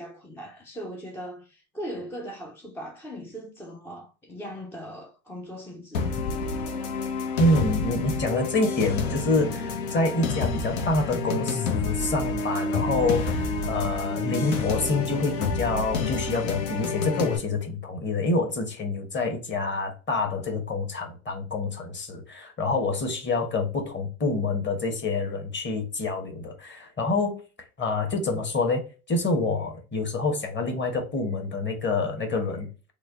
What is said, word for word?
较困难的，所以我觉得各有各的好处吧，看你是怎么样的工作性质。嗯，你你讲的这一点，就是在一家比较大的公司上班，然后呃灵活性就会比较就需要比较低一些。这个我其实挺同意的，因为我之前有在一家大的这个工厂当工程师，然后我是需要跟不同部门的这些人去交流的。然后呃就怎么说呢？就是我有时候想到另外一个部门的那个那个人。